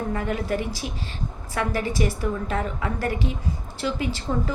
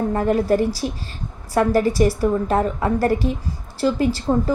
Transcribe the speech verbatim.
నగలు ధరించి సందడి చేస్తూ ఉంటారు. అందరికీ చూపించుకుంటూ